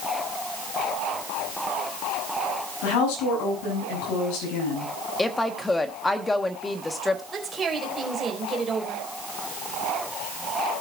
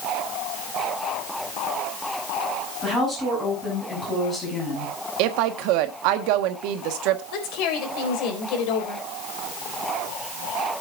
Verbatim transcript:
The house door opened and closed again. If I could, I'd go and feed the strips. Let's carry the things in and get it over.